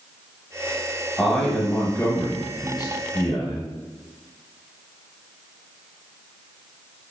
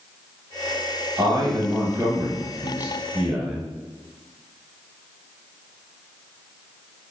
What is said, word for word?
I am Montgomery, he added.